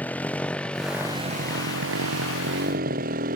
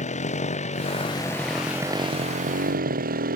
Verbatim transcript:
(no speech)